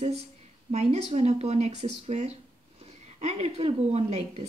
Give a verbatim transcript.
is minus one upon x square, and it will go on like this.